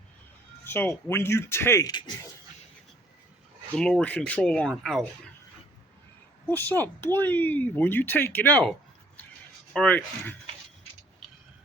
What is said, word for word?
So when you take the lower control arm out, what's up, boy? When you take it out, all right,